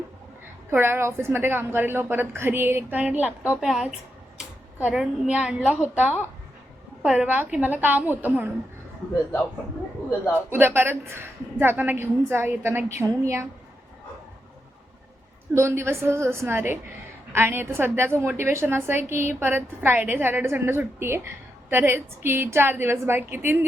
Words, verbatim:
थोडा वेळ ऑफिसमध्ये काम करायला, परत घरी येईल. एक तर लॅपटॉप आहे आज, कारण मी आणला होता परवा की मला काम होतं म्हणून. उद्या जाऊ उद्या जाऊ उद्या परत जाताना घेऊन जा, येताना घेऊन या. दोन दिवसच असणार आहे. आणि आता सध्याचं मोटिवेशन असं आहे की परत फ्रायडे सॅटर्डे संडे सुट्टी आहे, तर हेच की चार दिवस बाकी, तीन